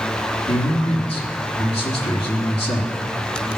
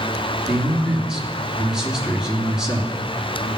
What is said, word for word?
The Unions and sisters in the South.